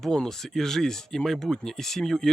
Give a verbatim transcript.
бонуси, і життя, і майбутнє, і сім'ю, і